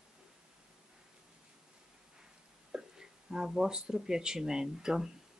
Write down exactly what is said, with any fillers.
A vostro piacimento.